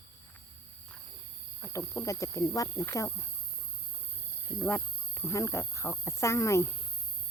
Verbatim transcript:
ตรงพุ่นก็จะเป็นวัดนะเจ้าเป็นวัดตรงนั้นก็เขาก็สร้างใหม่